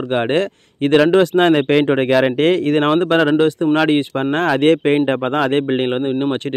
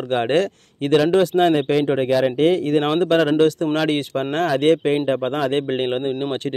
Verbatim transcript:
Card. இது ரெண்டு வருஷம் தான் இந்த பெயிண்டோட கேரண்டி. இது நான் வந்து பார்த்தா ரெண்டு வருஷத்துக்கு முன்னாடி யூஸ் பண்ணேன் அதே பெயிண்ட் அப்போ தான் அதே பில்டிங்கில் வந்து இன்னும் வச்சுட்டு